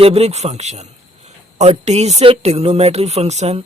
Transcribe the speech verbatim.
algebraic function और T से trigonometric function